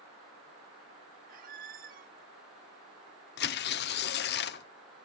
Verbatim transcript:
(no speech)